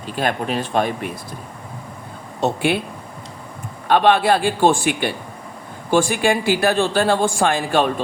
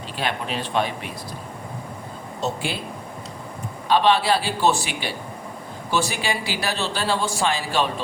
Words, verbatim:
ठीक है, hypotenuse five base three. Okay, अब आगे आगे कोसिकेंट। कोसिकेंट थीटा जो होता है ना वो साइन का उल्टा